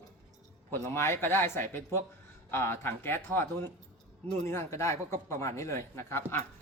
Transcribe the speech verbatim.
ผลไม้ก็ได้ใส่เป็นพวกถังแก๊สทอดนู่นนู่นนี่นั่นก็ได้ก็ประมาณนี้เลยนะครับอ่ะ